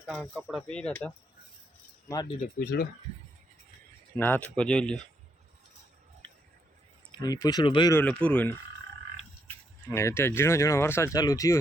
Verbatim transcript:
કાં કપડાં પહેર્યા હતા મારી દીધો પૂછડો ને હાથ પર જોઈ લ્યો એ પૂછડું ભર્યું એટલે પૂરું એનું અત્યારે ઝીણો ઝીણો વરસાદ ચાલુ થયો